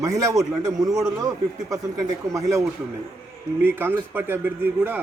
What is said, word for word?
మహిళా ఓట్లు అంటే మునుగోడులో ఫిఫ్టీ పర్సెంట్ కంటే ఎక్కువ మహిళా ఓట్లు ఉన్నాయి. మీ కాంగ్రెస్ పార్టీ అభ్యర్థి కూడా